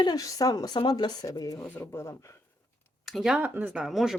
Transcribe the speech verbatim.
Челендж сам, сама для себе я його зробила. Я не знаю, може